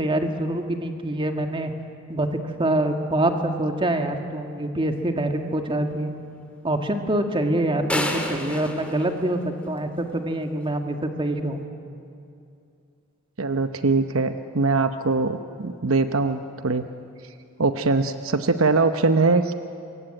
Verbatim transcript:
तैयारी शुरू भी नहीं की है मैंने, बस एक ख्वाब सा सोचा है यार, तुम यूपीएससी डायरेक्ट पहुँचा दी। ऑप्शन तो चाहिए यार, बिल्कुल चाहिए, और मैं गलत भी हो सकता हूँ, ऐसा तो नहीं है कि मैं हमेशा सही रहूँ। चलो ठीक है, मैं आपको देता हूँ थोड़े ऑप्शंस। सबसे पहला ऑप्शन है